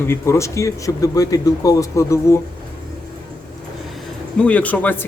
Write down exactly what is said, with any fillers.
Порошки, щоб добити білкову складову. Ну, якщо вас